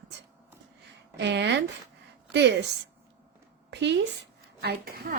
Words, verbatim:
And this piece I cut